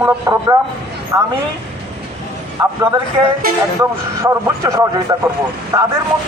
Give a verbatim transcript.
Programme আমি আপনাদেরকে একদম সর্বোচ্চ সহযোগিতা করব। তাদের মধ্যে